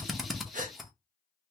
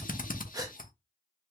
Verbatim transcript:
(no speech)